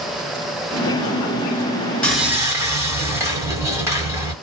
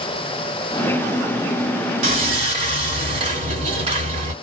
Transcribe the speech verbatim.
(no speech)